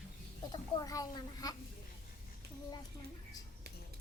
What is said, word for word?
এটা কোরাই না হ্যাঁ